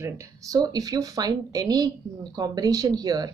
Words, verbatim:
different. So if you find any combination here